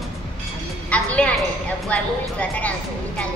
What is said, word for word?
Aku ni ada buat movie juga sekarang untuk Italy.